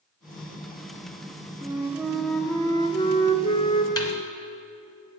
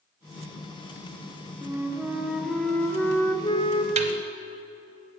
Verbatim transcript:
(no speech)